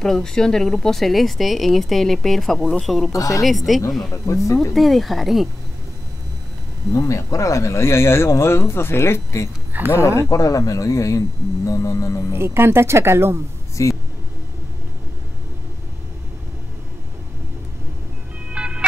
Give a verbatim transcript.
producción del Grupo Celeste, en este L P, el fabuloso Grupo ah, Celeste. No, no, no, no te dejaré. No me acuerdo la melodía, ya digo, como el Grupo Celeste. Ajá. No lo recuerdo la melodía. No, no, no, no. no. Eh, canta Chacalón. Sí.